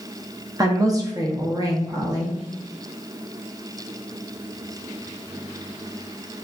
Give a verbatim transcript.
I'm most afraid it will rain, Polly.